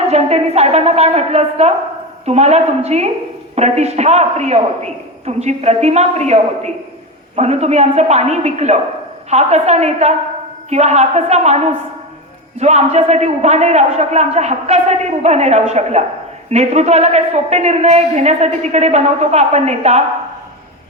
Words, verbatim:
जनतेने साहेबांना काय म्हटलं असतं, तुम्हाला तुमची प्रतिष्ठा प्रिय होती, तुमची प्रतिमा प्रिय होती, म्हणून तुम्ही आमचं पाणी विकलं. हा कसा नेता किंवा हा कसा माणूस जो आमच्यासाठी उभा नाही राहू शकला, आमच्या हक्कासाठी उभा नाही राहू शकला. नेतृत्वाला काही सोपे निर्णय घेण्यासाठी तिकडे बनवतो का आपण नेता?